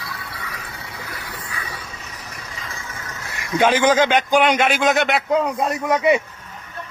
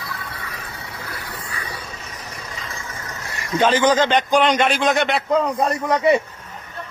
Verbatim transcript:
গাড়িগুলোকে back করান, গাড়িগুলোকে back করান, গাড়িগুলোকে